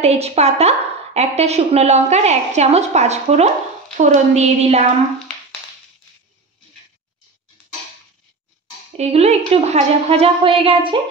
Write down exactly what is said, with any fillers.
তেজপাতা, একটা শুকনো লঙ্কার এক চামচ পাঁচ ফোড়ন ফোড়ন দিয়ে দিলাম। এগুলো একটু ভাজা ভাজা হয়ে গেছে।